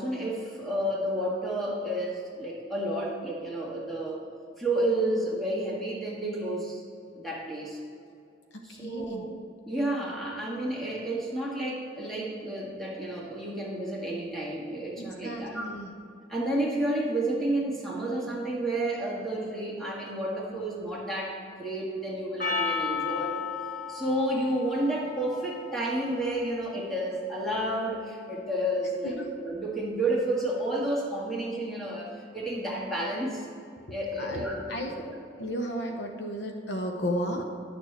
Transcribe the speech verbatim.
Soon if uh, the water is like a lot, like you know the flow is very heavy, then they close that place. Okay. So yeah, I I mean i- it's not like like uh, that you know you can visit anytime. It's not like that. Exactly. And then if you are like visiting in summers or something where uh, the re- I mean water flow is not that great, then you will not even enjoy. So you want that perfect time where you know it is allowed, it is like looking beautiful. So all those combination, you know, getting that balance, it, it, I, I you know how I got to visit uh, Goa.